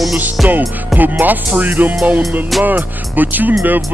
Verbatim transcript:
on the stove, put my freedom on the line, but you never